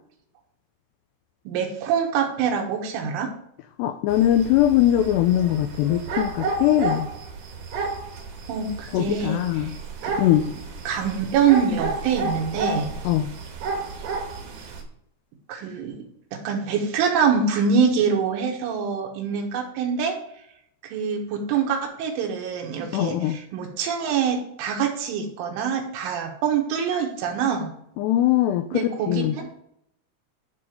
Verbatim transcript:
메콩 카페라고 혹시 알아? 어, 나는 들어본 적은 없는 것 같아. 메콩 카페. 어, 그게 거기가. 응. 강변 옆에 있는데 어. 그 약간 베트남 분위기로 해서 있는 카페인데 그 보통 카페들은 이렇게 어, 어. 뭐 층에 다 같이 있거나 다 뻥 뚫려 있잖아. 어, 근데 그렇지. 거기는